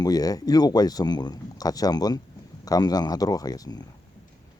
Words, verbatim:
무의 일곱 가지 선물 같이 한번 감상하도록 하겠습니다.